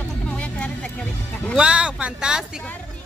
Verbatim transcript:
Me voy a quedar desde aquí ahorita. ¡Wow! ¡Fantástico!